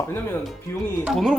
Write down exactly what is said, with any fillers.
왜냐면 비용이 돈으로